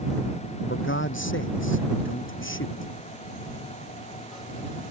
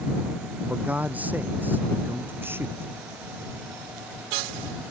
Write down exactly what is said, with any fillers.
For God's sakes, don't shoot.